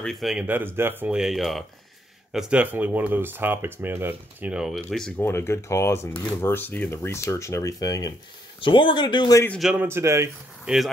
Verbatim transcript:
everything, and that is definitely a uh, that's definitely one of those topics, man, that, you know, at least is going to a good cause, and the university and the research and everything. And so what we're going to do, ladies and gentlemen, today is